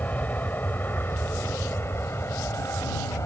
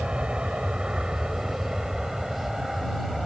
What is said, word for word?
(no speech)